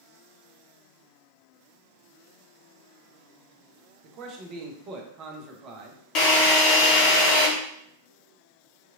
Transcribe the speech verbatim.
The question being put, Hans replied,